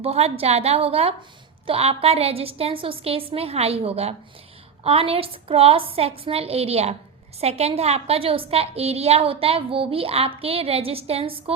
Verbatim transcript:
बहुत ज़्यादा होगा तो आपका रेजिस्टेंस उस केस में हाई होगा। On it's cross sectional area, second है आपका जो उसका एरिया होता है वो भी आपके रेजिस्टेंस को